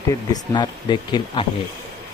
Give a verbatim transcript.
ते दिसणार देखील आहे.